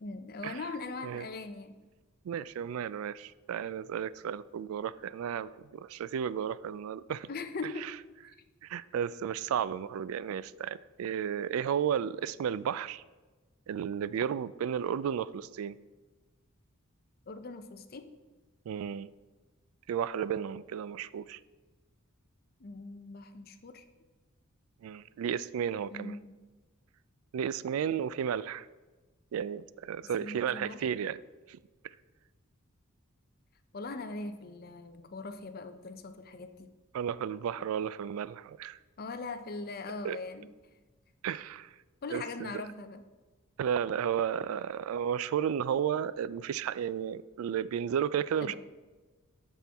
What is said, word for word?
مم. هو نوع من أنواع الأغاني يعني. ماشي وماله، ماشي تعالى أسألك سؤال في الجغرافيا. أنا مش هسيب الجغرافيا النهاردة. بس مش صعب المفروض يعني. ماشي تعالى، إيه إيه هو ال- اسم البحر اللي بيربط بين الأردن وفلسطين؟ أردن وفلسطين. مم. في بحر بينهم كده مشهور. مم. بحر مشهور. مم. ليه اسمين هو كمان. مم. ليه اسمين وفي ملح يعني. آه، سوري، في اسمين في ملح كتير ملح. يعني. والله أنا مالية في الجغرافيا بقى والدراسات والحاجات دي. ولا في البحر ولا في الملح. ولا في ال اه يعني كل حاجات بس نعرفها بقى. لا لا، هو هو مشهور ان هو مفيش حق يعني، اللي بينزلوا كده كده مش.